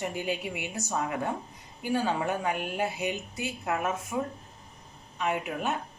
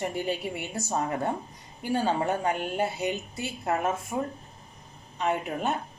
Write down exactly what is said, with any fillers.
ചണ്ടിയിലേക്ക് വീണ്ടും സ്വാഗതം. ഇന്ന് നമ്മൾ നല്ല ഹെൽത്തി കളർഫുൾ ആയിട്ടുള്ള